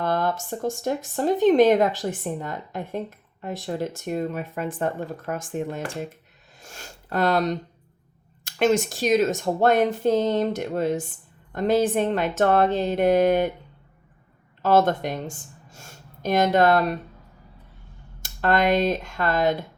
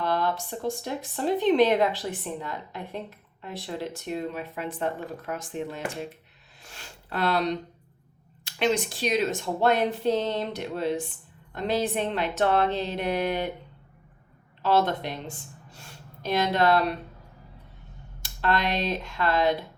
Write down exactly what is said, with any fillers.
popsicle sticks. Some of you may have actually seen that. I think I showed it to my friends that live across the Atlantic. Um, it was cute. It was Hawaiian themed. It was amazing. My dog ate it. All the things. And um, I had